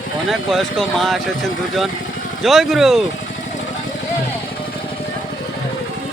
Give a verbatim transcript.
অনেক বয়স্ক মা এসেছেন দুজন। জয় গুরু।